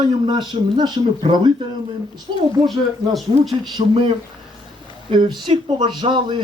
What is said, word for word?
Нашим, нашими правителями. Слово Боже нас учить, щоб ми всіх поважали,